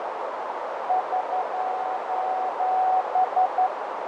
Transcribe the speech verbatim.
(no speech)